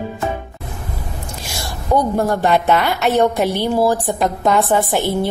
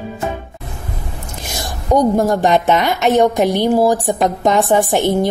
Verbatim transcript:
Ug mga bata, ayaw kalimot sa pagpasa sa inyo